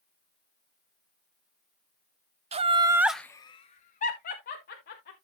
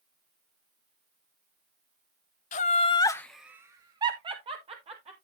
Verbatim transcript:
(no speech)